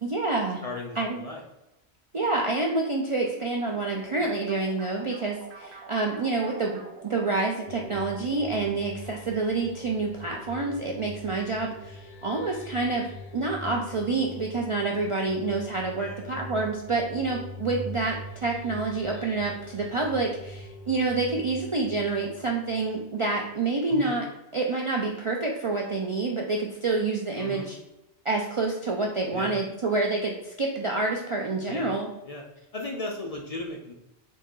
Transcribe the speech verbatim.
Yeah, starting to I provide. yeah, I am looking to expand on what I'm currently doing though, because um, you know, with the the rise of technology and the accessibility to new platforms, it makes my job almost kind of not obsolete because not everybody knows how to work the platforms, but you know, with that technology opening up to the public, you know, they could easily generate something that maybe not, it might not be perfect for what they need, but they could still use the Mhm. image as close to what they Yeah. wanted to where they could skip the artist part in Yeah. general. Yeah. I think that's a legitimate